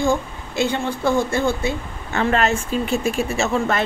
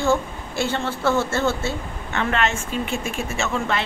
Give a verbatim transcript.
হোক এই সমস্ত হতে হতে আমরা আইসক্রিম খেতে খেতে যখন বাইরে